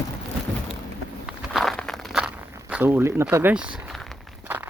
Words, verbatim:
So uli na ta guys.